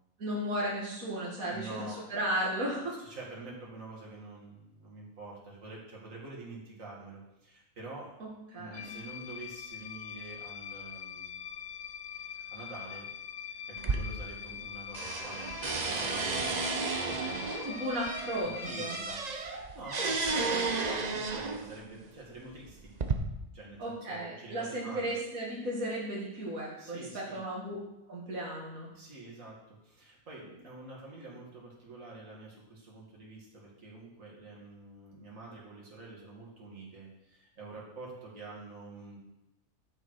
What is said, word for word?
Non muore nessuno, cioè riuscite a No, superarlo. questo cioè per me è proprio una cosa che non non mi importa, cioè potrei cioè potrei pure dimenticarmelo, però, mhmm, se Okay. non dovesse venire al mhmm, a Natale, ecco quello sarebbe un una cosa alla quale Tipo un affronto. No, non è un affronto, sarebbe sarebbe cioè saremmo tristi. Cioè nel senso ci Okay, la rimane male. sentireste vi peserebbe di più, ecco, Sì, rispetto a un sì. augurio di compleanno. Sì, esatto. Poi è una famiglia molto particolare la mia su questo punto di vista, perché comunque le mhmm, mia madre con le sorelle sono molto unite. È un rapporto che hanno, mhmm